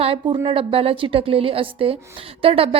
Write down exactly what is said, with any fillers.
Tie पूर्ण डब्याला चिटकलेली असते. तर डब्या